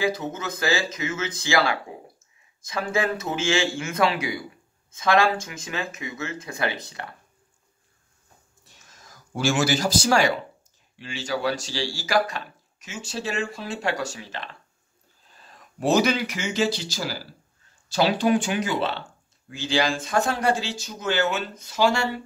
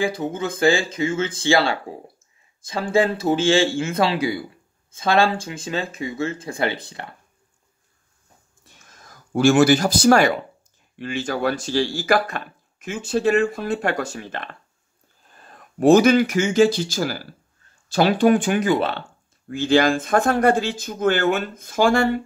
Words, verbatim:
도구로서의 교육을 지향하고 참된 도리의 인성교육, 사람 중심의 교육을 되살립시다. 우리 모두 협심하여 윤리적 원칙에 입각한 교육체계를 확립할 것입니다. 모든 교육의 기초는 정통 종교와 위대한 사상가들이 추구해온 선한